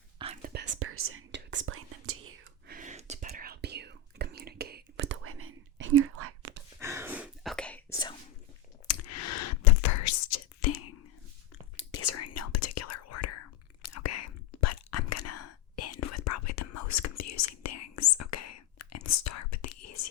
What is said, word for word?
I'm the best person to explain them to you, to better help you communicate with the women in your life. Okay, so the first thing, these are in no particular order, okay? But I'm gonna end with probably the most confusing things, okay? And start with the easiest